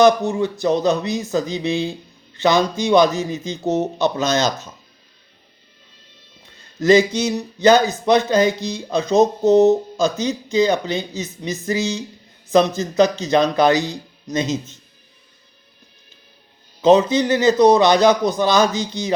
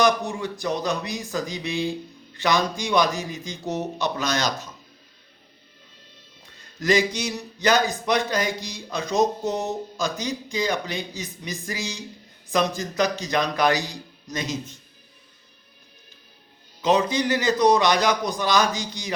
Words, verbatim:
पूर्व चौदहवीं सदी में शांतिवादी नीति को अपनाया था, लेकिन यह स्पष्ट है कि अशोक को अतीत के अपने इस मिस्री समचिंतक की जानकारी नहीं थी। कौटिल्य ने तो राजा को सलाह दी कि